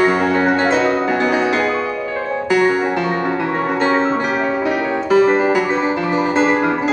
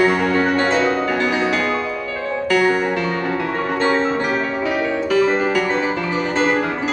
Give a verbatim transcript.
(no speech)